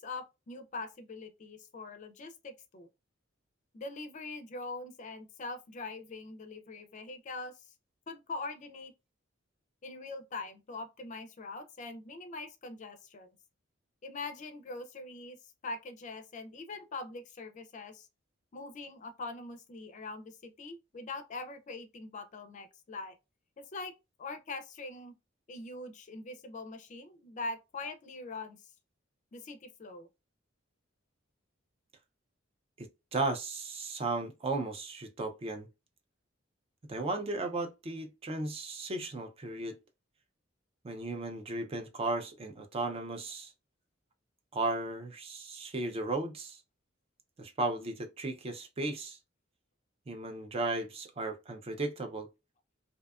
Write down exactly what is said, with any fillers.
up new possibilities for logistics too. Delivery drones and self driving delivery vehicles could coordinate in real time to optimize routes and minimize congestions. Imagine groceries, packages, and even public services moving autonomously around the city without ever creating bottlenecks. Like it's like orchestrating a huge invisible machine that quietly runs the city flow. It does sound almost utopian, but I wonder about the transitional period when human driven cars and autonomous cars share the roads. That's probably the trickiest space. Human drives are unpredictable,